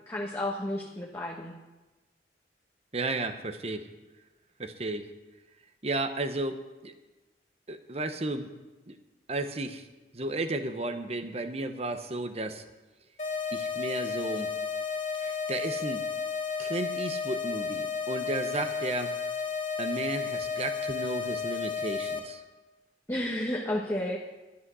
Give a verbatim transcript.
kann ich's auch nicht mit beiden. Ja, ja, verstehe ich. Verstehe ich. Ja, also, äh, weißt du, als ich so älter geworden bin, bei mir war es so, dass ich mehr so, da ist ein Clint Eastwood Movie und da sagt er, a man has got to know his limitations. Okay.